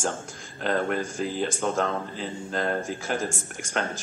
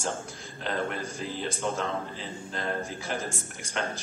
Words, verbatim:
uh, with the slowdown in uh, the credit expenditure.